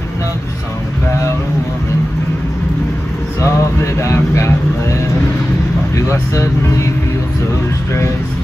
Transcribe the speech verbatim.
Another song about a woman. It's all that I've got left. Or do I suddenly feel so stressed?